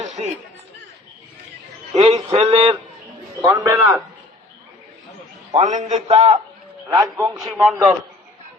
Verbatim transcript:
এই সেলের কনভেনার অনিন্দিতা রাজবংশী মন্ডল